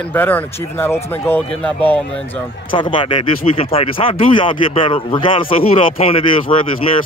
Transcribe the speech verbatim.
Getting better and achieving that ultimate goal, getting that ball in the end zone. Talk about that this week in practice. How do y'all get better regardless of who the opponent is, whether it's Marist